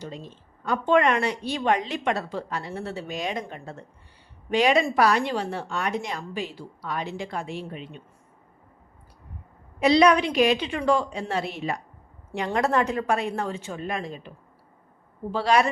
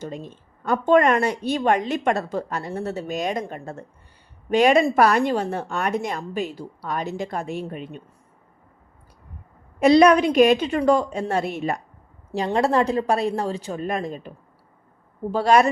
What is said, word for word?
തുടങ്ങി. അപ്പോഴാണ് ഈ വള്ളിപ്പടർപ്പ് അനങ്ങുന്നത് വേടൻ കണ്ടത്. വേടൻ പാഞ്ഞു വന്ന് ആടിനെ അമ്പെയ്തു. ആടിൻ്റെ കഥയും കഴിഞ്ഞു. എല്ലാവരും കേട്ടിട്ടുണ്ടോ എന്നറിയില്ല. ഞങ്ങളുടെ നാട്ടിൽ പറയുന്ന ഒരു ചൊല്ലാണ് കേട്ടോ. ഉപകാരം